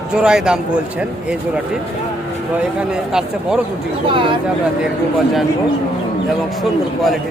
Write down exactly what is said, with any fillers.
জোড়ায় দাম বলছেন এই জোড়াটি। তো এখানে তার চেয়ে বড় দুটি আমরা দেখবো বা জানবো এবং সুন্দর কোয়ালিটি